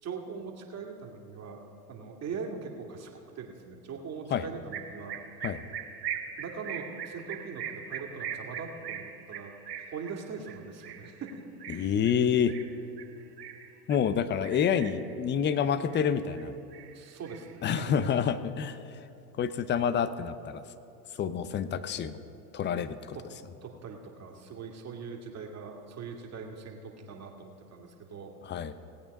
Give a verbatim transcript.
情報を持ち帰るためには、あの エーアイ も結構賢くてですね、情報を持ち帰るためには、はい、中の戦闘機のパイロットが邪魔だと思ったら放り出したりするんですよね。ええー、もうだから エーアイ に人間が負けてるみたいな。そうですね。こいつ邪魔だってなったらその選択肢を取られるってことですよ。取ったりとか、すごいそういう時代がそういう時代の戦闘機だなと思ってたんですけど、はい、